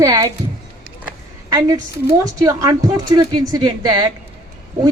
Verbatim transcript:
sad, and it's most unfortunate incident that